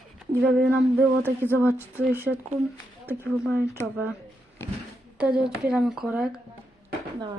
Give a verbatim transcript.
Gdyby nam było takie, zobaczcie, tu jest w środku takie pomarańczowe. Wtedy otwieramy korek. Dobra.